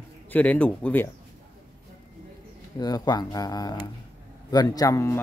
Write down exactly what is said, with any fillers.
chưa đến đủ quý vị ạ. Khoảng à, gần trăm